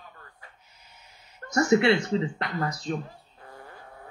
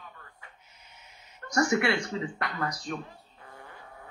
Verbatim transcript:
Ça, c'est quel esprit de stagnation?